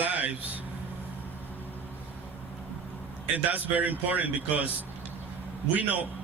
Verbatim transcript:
lives. And that's very important because we know